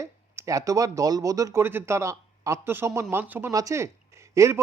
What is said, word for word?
এতবার দল বদল করেছেন, তার আত্মসম্মান মান সম্মান আছে? এরপর